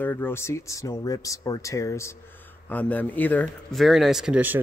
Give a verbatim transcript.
Third row seats, no rips or tears on them either. Very nice condition.